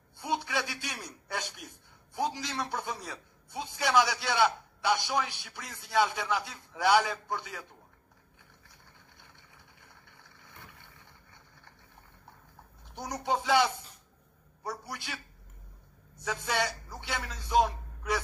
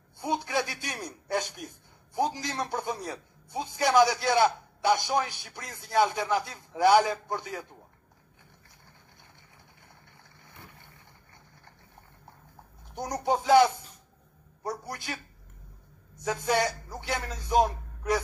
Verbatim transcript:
fut kreditimin e shtëpisë, fut ndihmën për fëmijët, fut skemat e tjera, ta shohin Shqipërinë si një alternativë reale për të jetuar. Këtu nuk po flas për bujqit, sepse nuk jemi në një zonë